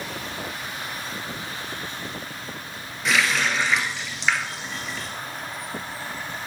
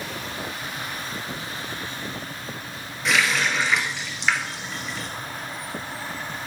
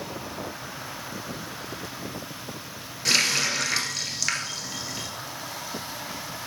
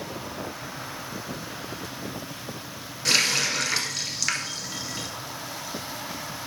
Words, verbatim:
(no speech)